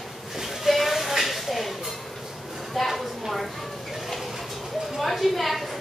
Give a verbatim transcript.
Fair and understanding. That was Margie. Margie Mack is